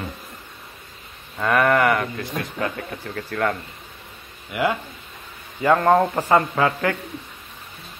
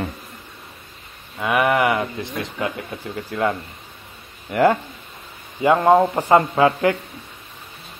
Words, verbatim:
Nah, bisnis batik kecil-kecilan. Ya. Yang mau pesan batik